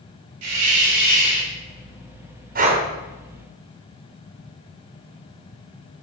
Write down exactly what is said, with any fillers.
(no speech)